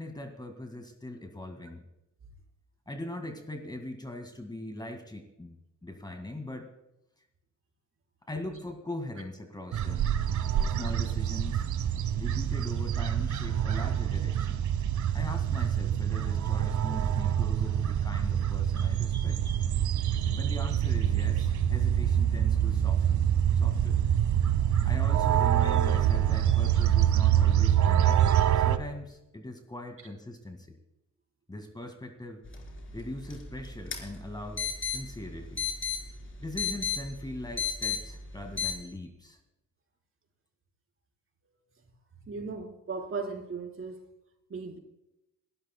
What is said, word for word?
if that purpose is still evolving. I do not expect every choice to be life defining, but I look for coherence across them. Small decisions, repeated over time, shape a larger direction. I ask myself whether this choice moves me closer to the kind of person I respect. When the answer is yes, hesitation tends to soften. soften. I also remind myself that purpose is not always dramatic. Sometimes it is quiet consistency. This perspective reduces pressure and allows sincerity. Decisions then feel like steps rather than leaps. You know, purpose influences me